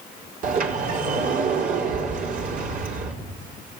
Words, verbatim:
(no speech)